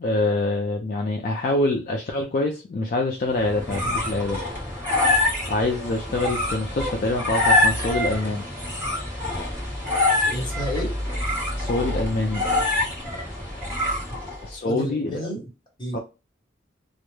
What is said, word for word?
آه يعني احاول اشتغل كويس، مش عايز اشتغل عيادات، ما بحبش العيادات. عايز اشتغل في مستشفى تقريبا، خلاص اسمها السعودي الالماني. اسمها ايه؟ السعودي الالماني. السعودي السعودي. الألماني دي؟ آه،